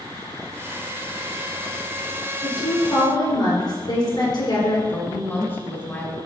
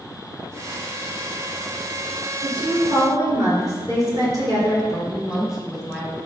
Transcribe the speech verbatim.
The two following months they spent together at Golden Monkey with my